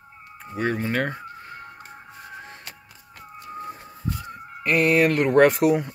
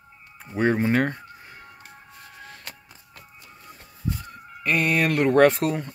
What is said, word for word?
Weird one there. And Little Rascal